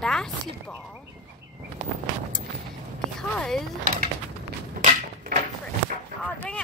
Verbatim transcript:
basketball because, oh dang it.